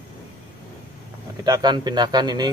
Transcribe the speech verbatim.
Nah, kita akan pindahkan ini